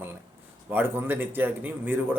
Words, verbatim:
వాడికి ఉంది నిత్యాగ్ని, మీరు కూడా